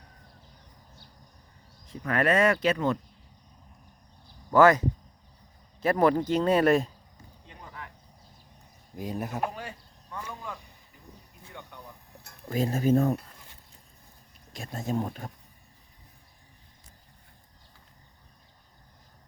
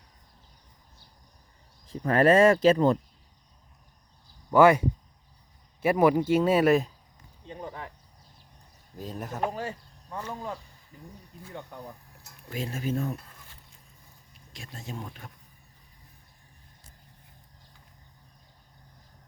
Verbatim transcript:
ชิบหายแล้วแก๊สหมดบอยแก๊สหมดจริงๆแน่เลยยังหลดได้เวนแล้วครับลงเลยนอนลงหลดกินที่ดอกเตาอ่ะเวนแล้วพี่น้องแก๊สน่าจะหมดครับ